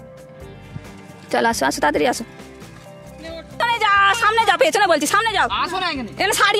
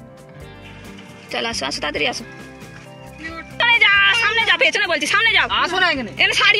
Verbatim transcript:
চল আসো আসো তাড়াতাড়ি আসো। যা সামনে যাও, পেছনে বলছি সামনে যাও। আসো না এখানে, এখানে শাড়ি